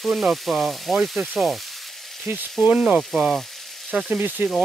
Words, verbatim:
Teaspoon of uh, oyster sauce. Teaspoon of uh, sesame seed oil.